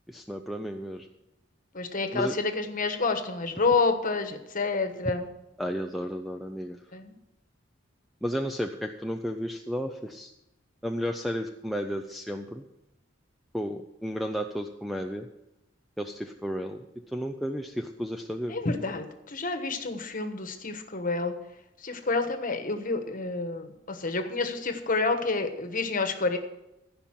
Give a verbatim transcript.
Isso não é para mim mesmo. Depois tem Mas aquela eu... cena que as mulheres gostam, as roupas, etcétera. Ai, adoro, adoro, amiga. É. Mas eu não sei porque é que tu nunca viste The Office. A melhor série de comédia de sempre. Com um grande ator de comédia, que é o Steve Carell, e tu nunca viste e recusas-te a ver. É verdade. Tu já viste um filme do Steve Carell? O Steve Carell também, eu vi, uh, ou seja, eu conheço o Steve Carell, que é Virgem aos quarenta.